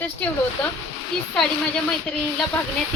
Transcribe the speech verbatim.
ठेवलं होतं. तीच साडी माझ्या मैत्रिणीला बघण्यात